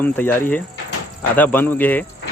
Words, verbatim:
तैयारी है, आधा बन गए है।